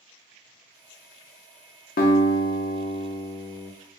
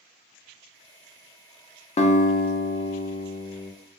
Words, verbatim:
(no speech)